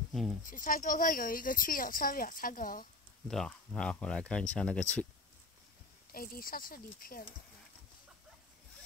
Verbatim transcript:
嗯，洗菜都会有一个去有车表三个哦。对啊，好，我来看一下那个脆。哎，你上次你骗了。